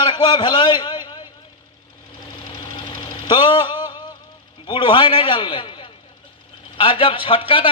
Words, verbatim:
लड़कवा भेलै तो बुढ़वा नहीं जानले। आ जब छटका